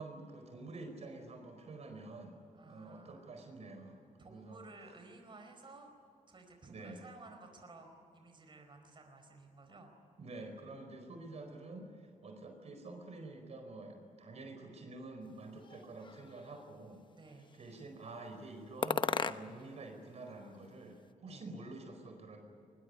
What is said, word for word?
그 동물의 입장에서 한번 표현하면 어, 아, 어떨까 싶네요. 그래서 동물을 의인화해서 저희 제품을 네, 사용하는 것처럼 이미지를 만들자는 말씀이신 거죠? 네. 그럼 이제 소비자들은 어차피 선크림이니까 뭐 당연히 그 기능은 만족될 거라고 생각하고 네. 대신 아 이게 이런 의미가 있구나라는 거를 혹시 모르셨었더라도